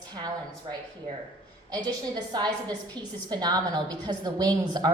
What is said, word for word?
talons right here. Additionally, the size of this piece is phenomenal because the wings are